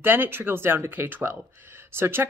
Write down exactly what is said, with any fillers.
Then it trickles down to K twelve. So check